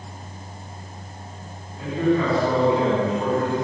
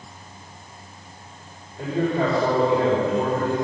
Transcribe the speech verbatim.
Edgar Caswell again, before the